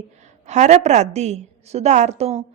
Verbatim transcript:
ਹਰ ਅਪਰਾਧੀ ਸੁਧਾਰ ਤੋਂ